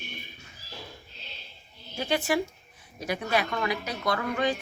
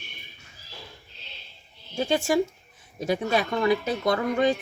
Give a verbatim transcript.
দেখেছেন, এটা কিন্তু এখন অনেকটাই গরম রয়েছে।